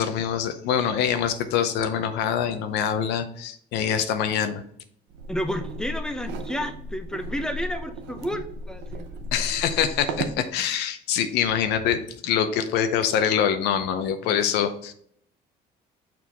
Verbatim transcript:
dormimos, bueno, ella más que todo se duerme enojada y no me habla y ahí hasta mañana. Pero ¿por qué no me ganchaste? Perdí la nena por tu culpa. Sí, imagínate lo que puede causar el LOL. No, no, yo por eso